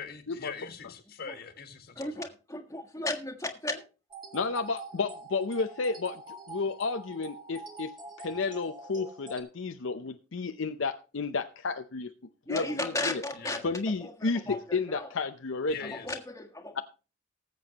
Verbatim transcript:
Yeah, Usyk's fair. Yeah, Usyk's the top. Could put, could put Floyd in the top ten. No, no, but but but we were saying, but we were arguing if if Canelo, Crawford, and these lot would be in that in that category. If yeah, yeah. For me, Usyk's in that category already. Yeah, yeah.